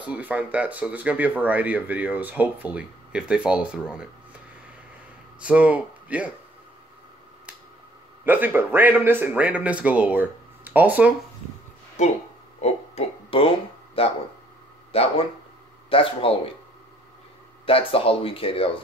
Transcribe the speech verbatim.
Absolutely fine with that. So there's going to be a variety of videos, hopefully, if they follow through on it. So, yeah. Nothing but randomness and randomness galore. Also, boom. Oh, boom. Boom. That one. That one. That's from Halloween. That's the Halloween candy that was